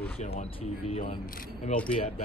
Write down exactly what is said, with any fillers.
You know, on T V, on M L B at